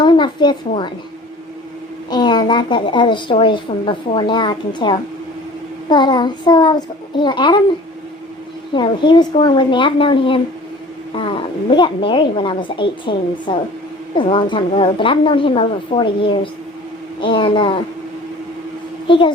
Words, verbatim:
Only my fifth one. And I've got other stories from before now I can tell. But, uh, so I was, you know, Adam, you know, he was going with me. I've known him, um, we got married when I was eighteen, so it was a long time ago. But I've known him over forty years. And, uh, he goes